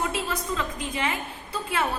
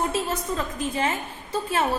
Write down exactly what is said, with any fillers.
छोटी वस्तु रख दी जाए तो क्या होता